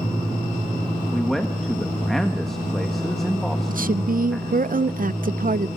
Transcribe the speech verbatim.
We went to the grandest places in Boston. Should be her own acted part of